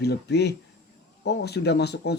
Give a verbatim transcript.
lebih oh sudah masuk